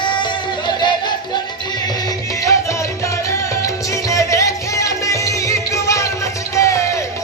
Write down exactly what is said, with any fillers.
(no speech)